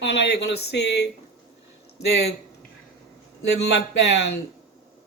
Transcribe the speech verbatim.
Now you're going to see the, the um,